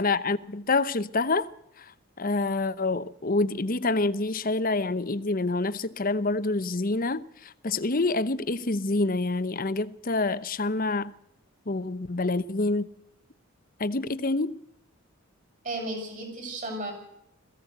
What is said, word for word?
انا انا جبتها وشلتها. آه ودي دي تمام، دي شايلة يعني ايدي منها. ونفس الكلام برضو الزينة. بس قوليلي اجيب ايه في الزينة؟ يعني انا جبت شمع وبلالين، اجيب ايه تاني؟ آه ماشي، جبتي الشمع.